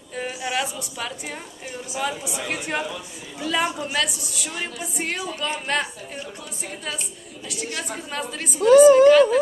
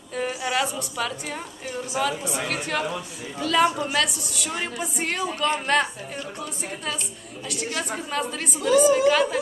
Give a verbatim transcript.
Erasmus partija ir noriu pasakyti, jog lempa, mes jūsų šiauriai pasiilgome ir klausykitės, aš tikiuosi, kad mes darysim dar sveikatą.